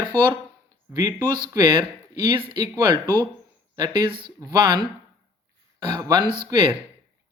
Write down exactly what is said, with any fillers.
therefore V two square is equal to, that is one, uh, one square